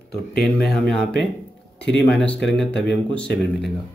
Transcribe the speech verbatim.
तो टेन में हम यहाँ पे थ्री माइनस करेंगे तभी हमको सेवन मिलेगा।